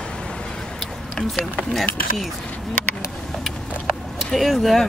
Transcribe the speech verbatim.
Let me see. Let me add some cheese. It is good.